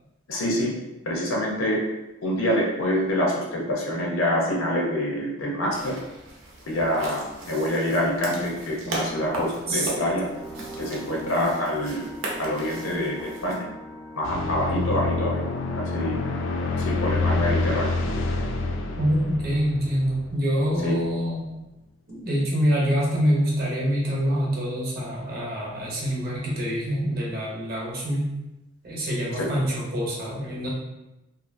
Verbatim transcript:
Sí, sí, precisamente un día después de las sustentaciones ya finales de- del máster, pues ya me voy a ir a Alicante, que es una ciudad cos- de playa que se encuentra al, al oriente de, de España, más a- abajito, abajito, casi, sí, por el mar Mediterráneo. Ok, entiendo. Sí, Yo, de hecho, mira, yo hasta me gustaría invitarlos a todos a, a- a ese lugar que te dije, de la Lago Azul. Eh, se llama sí. Pancho Poza.